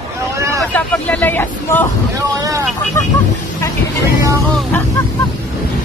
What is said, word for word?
Sa paglalayas mo. Ayaw, kaya. Kaya ako.